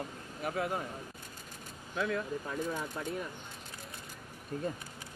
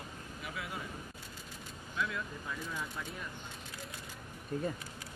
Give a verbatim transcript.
यहाँ पे आया था ना मैं मेरा पानी में हाथ पाटेंगे ना ठीक है।